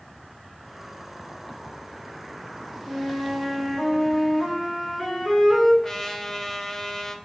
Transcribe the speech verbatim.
(no speech)